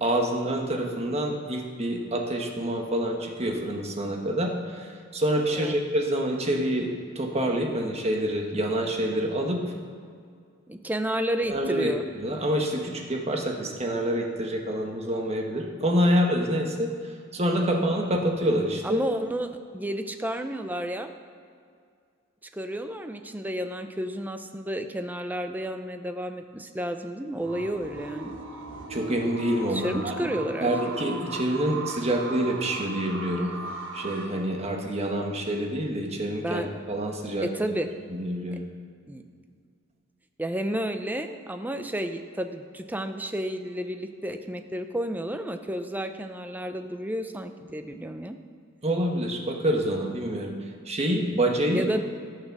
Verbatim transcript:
ağzının ön tarafından ilk bir ateş, duman falan çıkıyor fırın ısınana kadar. Sonra Evet. pişirecekleri zaman içeriği toparlayıp, hani, şeyleri, yanan şeyleri alıp Kenarlara kenarlara ittiriyor. ittiriyorlar ama, işte, küçük yaparsak biz kenarlara ittirecek alanımız olmayabilir. Onu ayarlarız neyse. Sonra da kapağını kapatıyorlar, işte. Ama onu geri çıkarmıyorlar ya. Çıkarıyorlar mı? İçinde yanan közün aslında kenarlarda yanmaya devam etmesi lazım değil mi? Olayı öyle yani. Çok emin değilim Dışarı ondan. mı Ben çıkarıyorlar artık? içerideki içerinin sıcaklığıyla pişiyor diye biliyorum. Şey, hani, artık yanan bir şeyle değil de içerinin Ben kendi kalan e sıcaklığıyla tabii. pişiyor diye E, biliyorum. y- Ya hem öyle ama şey tabii tüten bir şeyle birlikte ekmekleri koymuyorlar ama közler kenarlarda duruyor sanki diye biliyorum ya. Olabilir, bakarız ona, bilmiyorum. Şeyi, Ya bacayı da